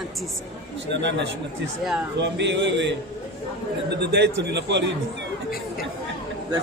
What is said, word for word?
ishirini na nane na ishirini na tisa. Tuambie wewe dada yetu linakuwa lini?